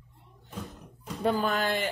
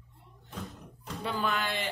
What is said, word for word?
Then my